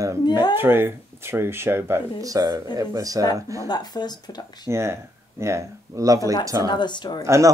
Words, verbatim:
Um, yeah. Met through through Showboat, it so it, it was uh, that, well, that first production. Yeah, yeah, lovely but that's time. That's another story. Another